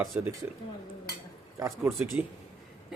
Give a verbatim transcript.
আচ্ছা দেখছেন কাজ করছে কি